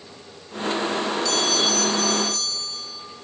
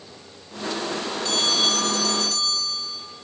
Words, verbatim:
(no speech)